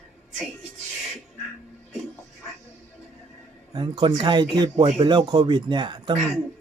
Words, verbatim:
这一群啊病患คนไข้ที่ป่วยเป็นโรคโควิดเนี่ยต้อง